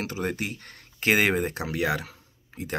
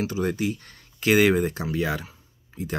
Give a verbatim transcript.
dentro de ti que debe de cambiar y te